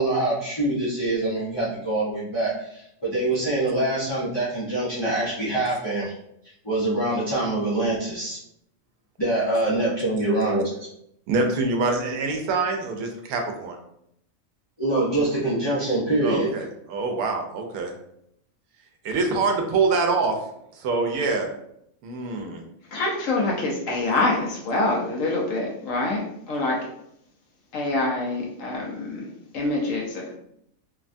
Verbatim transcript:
I don't know how true this is. I mean, we have to go all the way back. But they were saying the last time that that conjunction actually happened was around the time of Atlantis, that uh, Neptune Uranus. Neptune Uranus in any sign or just Capricorn? No, just the conjunction period. Oh, okay. Oh, wow. Okay. It is hard to pull that off. So, yeah. Hmm. I kind of feel like it's A I as well, a little bit, right? Or like A I um, images of